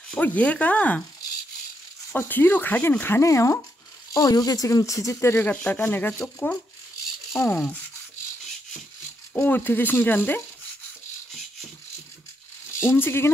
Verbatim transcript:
어, 얘가 어, 뒤로 가긴 가네요. 어, 요게 지금 지지대를 갖다가 내가 조금 어, 오, 되게 신기한데? 움직이긴